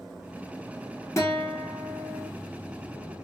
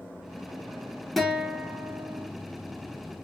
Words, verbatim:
(no speech)